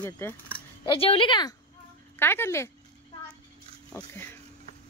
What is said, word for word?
घेते. ए जेवली का? काय खाल्ले? ओके.